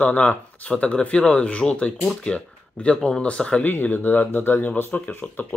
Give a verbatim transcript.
что она сфотографировалась в желтой куртке, где-то, по-моему, на Сахалине или на, на Дальнем Востоке, что-то такое.